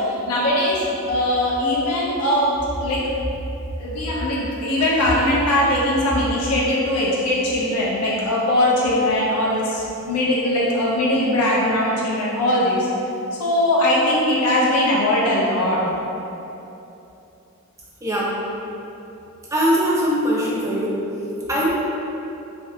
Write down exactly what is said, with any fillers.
Nowadays, uh, even uh, like we are, like even government are taking some initiative to educate children, like uh, poor children or else middle like uh, middle background children, all this. So I think it has been avoided a lot. Yeah. I also have some question for you. I